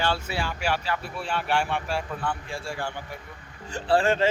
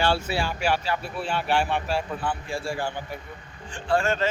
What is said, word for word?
ख्याल से यहाँ पे आते हैं। आप देखो यहाँ गाय माता है, प्रणाम किया जाए गाय माता को। अरे